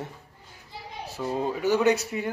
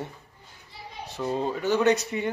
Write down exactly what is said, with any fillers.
So it was a good experience.